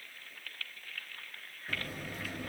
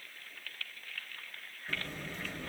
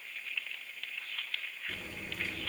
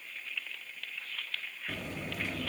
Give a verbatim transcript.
(no speech)